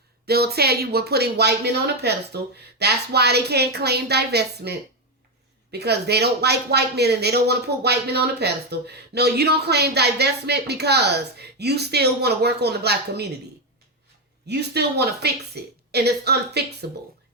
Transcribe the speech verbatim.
They'll tell you we're putting white men on a pedestal. That's why they can't claim divestment. Because they don't like white men and they don't want to put white men on a pedestal. No, you don't claim divestment because you still want to work on the black community. You still want to fix it. And it's unfixable.